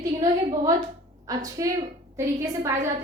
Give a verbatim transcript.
तीनों ही बहुत अच्छे तरीके से पाए जाते हैं।